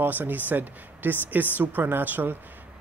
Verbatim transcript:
and he said, this is supernatural.